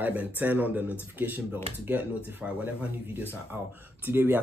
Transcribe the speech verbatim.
and turn on the notification bell to get notified whenever new videos are out. Today we are